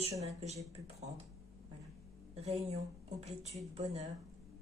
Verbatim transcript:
chemin que j'ai pu prendre. Voilà. Réunion, complétude, bonheur.